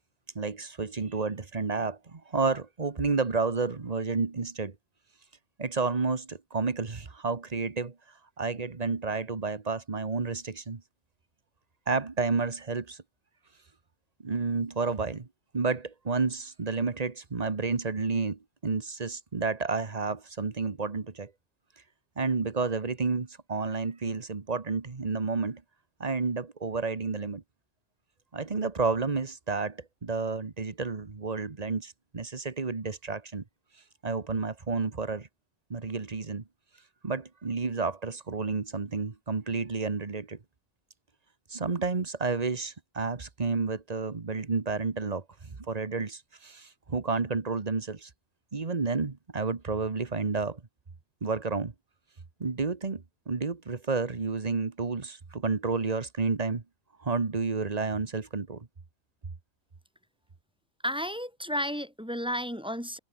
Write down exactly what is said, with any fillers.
like switching to a different app or opening the browser version instead. It's almost comical how creative I get when try to bypass my own restrictions. App timers helps mm, for a while, but once the limit hits, my brain suddenly insists that I have something important to check. And because everything's online feels important in the moment, I end up overriding the limit. I think the problem is that the digital world blends necessity with distraction. I open my phone for a real reason, but leaves after scrolling something completely unrelated. Sometimes I wish apps came with a built in parental lock for adults who can't control themselves. Even then, I would probably find a workaround. Do you think do you prefer using tools to control your screen time or do you rely on self control? I try relying on